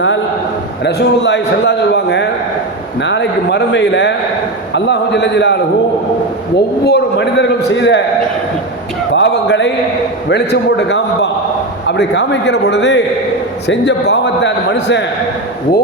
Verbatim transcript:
ரசூலுல்லாஹி ஸல்லல்லாஹு அலைஹி சொல்லுவாங்க, நாளைக்கு மறுமையில் அல்லாஹு ஜல்ல ஜலாலுஹு ஒவ்வொரு மனிதர்களும் செய்த பாவங்களை வெளிச்சம் போட்டு காமிப்பான். அப்படி காமிக்கிற பொழுது செஞ்ச பாவத்தை அந்த மனுஷன்